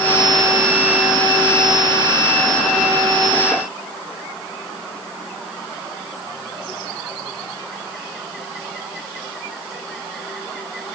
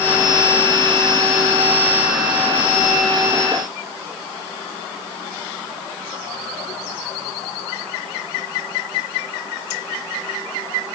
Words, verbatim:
(no speech)